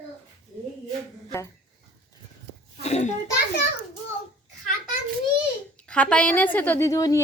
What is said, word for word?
খাতা এনেছে তো দিদিও নিয়ে